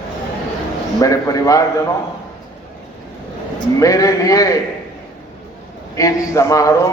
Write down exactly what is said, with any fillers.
मेरे परिवारजनों, मेरे लिए इस समारोह